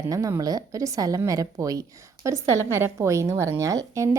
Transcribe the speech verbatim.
കാരണം നമ്മൾ ഒരു സ്ഥലം വരെ പോയി ഒരു സ്ഥലം വരെ പോയി എന്ന് പറഞ്ഞാൽ എൻ്റെ